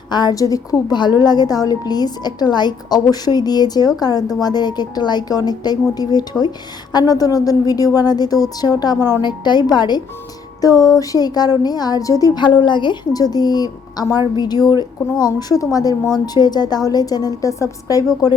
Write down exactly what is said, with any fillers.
আর যদি খুব ভালো লাগে তাহলে প্লিজ একটা লাইক অবশ্যই দিয়ে যেও, কারণ তোমাদের এক একটা লাইকে অনেকটাই মোটিভেট হই আর নতুন নতুন ভিডিও বানাতে তো উৎসাহটা আমার অনেকটাই বাড়ে। তো সেই কারণে, আর যদি ভালো লাগে, যদি আমার ভিডিওর কোনো অংশ তোমাদের মন ছুঁয়ে যায় তাহলে চ্যানেলটা সাবস্ক্রাইবও করে